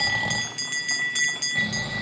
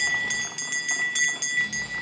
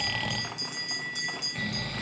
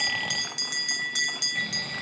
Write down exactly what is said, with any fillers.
(no speech)